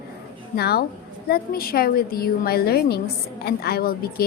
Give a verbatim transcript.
Now, let me share with you my learnings and I will begin